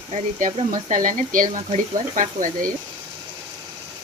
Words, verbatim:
આ રીતે આપણે મસાલાને તેલમાં ઘડીક વાર પાકવા દઈએ.